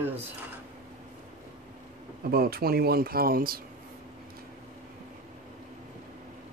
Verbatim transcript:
is about twenty-one pounds.